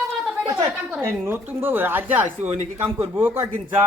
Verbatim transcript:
নতুন বউ আজ আসি ও নাকি কাম করবো কয়েকদিন যা